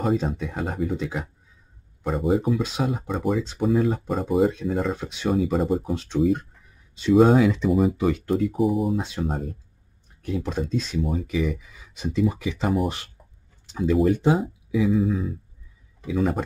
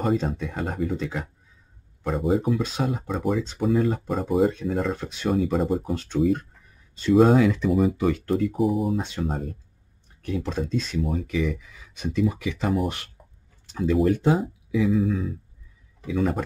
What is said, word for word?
habitantes, a las bibliotecas, para poder conversarlas, para poder exponerlas, para poder generar reflexión y para poder construir ciudad en este momento histórico nacional, que es importantísimo, en que sentimos que estamos de vuelta en, en una